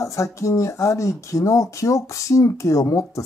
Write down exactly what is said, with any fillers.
先にありきの記憶神経を持った